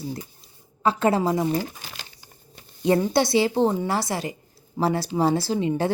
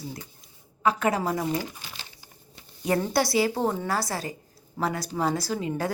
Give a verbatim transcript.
వస్తుంది. అక్కడ మనము ఎంతసేపు ఉన్నా సరే మన మనసు నిండదు